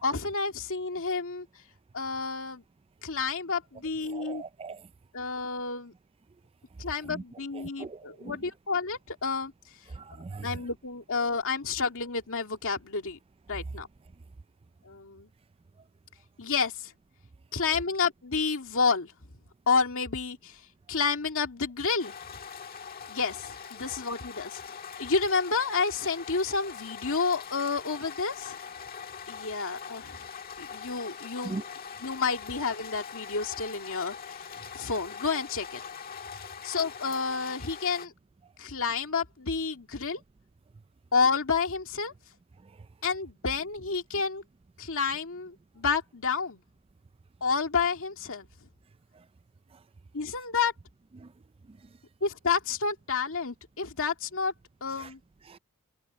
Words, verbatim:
Often I've seen him uh, climb up the uh, climb up the what do you call it? Uh, I'm looking. Uh, I'm struggling with my vocabulary right now. Um, yes, climbing up the wall, or maybe climbing up the grill. Yes, this is what he does. You remember I sent you some video uh, over this? Yeah, uh, you you you might be having that video still in your phone. Go and check it. So uh, he can climb up the grill all by himself, and then he can climb back down all by himself. Isn't that, if that's not talent, if that's not um